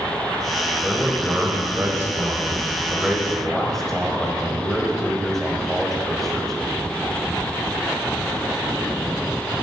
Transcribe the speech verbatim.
Early Europe led Germany, a race with the last fought by deliberate previous ontological searching.